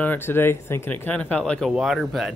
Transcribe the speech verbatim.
on it today, thinking it kind of felt like a waterbed.